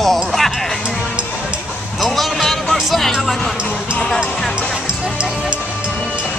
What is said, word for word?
All right. Don't let them out of our sight.